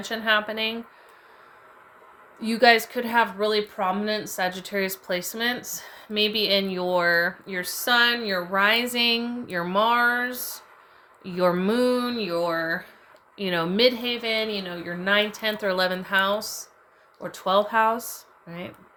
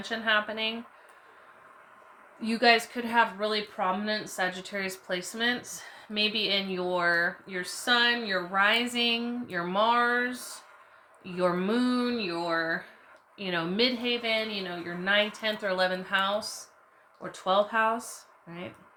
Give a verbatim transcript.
happening. You guys could have really prominent Sagittarius placements, maybe in your your sun, your rising, your Mars, your moon, your, you know, midheaven, you know, your ninth, tenth, or eleventh house, or twelfth house, right?